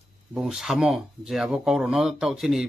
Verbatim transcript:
bung samo je abo kau rono tau chini